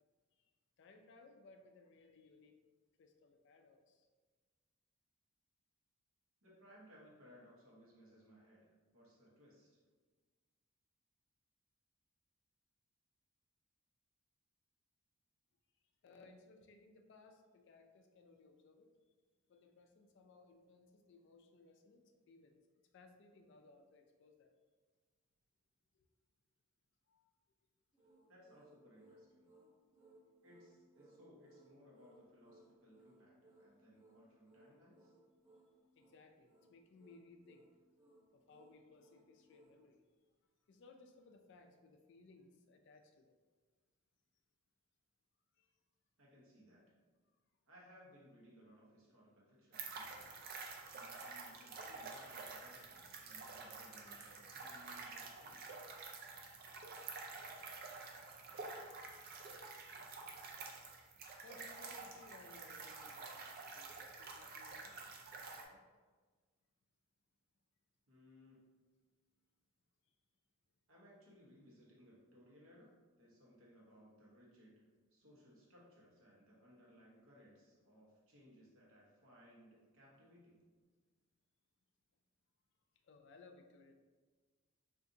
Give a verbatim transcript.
Time travel, but with a really unique twist on the paradox. The time travel paradox always messes my head. What's the twist? Uh, instead of changing the past, the characters can only observe it, but their presence somehow influences the emotional resonance of events. It's fascinating how the author explores that. That sounds super interesting. It's, it's so it's more about the philosophical impact and then altering timelines. Exactly. It's making me rethink of how we perceive history and memory. It's not just about the facts, but the feelings attached to it. I can see that. I have been reading a lot of historical fiction lately, and I find myself so much invested in characters and their timely reactions. What inspiration are you reading now? Any specific eras that stand out? Hmm, I'm actually revisiting the Victorian era. There's something about the rigid social structures and the underlying currents of changes that I find captivating. Oh, I love Victorian.